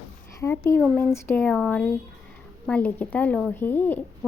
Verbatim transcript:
Happy women's day all. మా లిఖిత లోహి